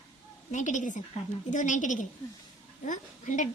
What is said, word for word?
ninety degree sir ఇది ninety degree hundred